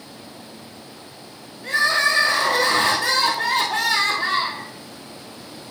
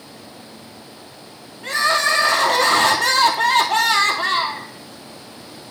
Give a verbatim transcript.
(no speech)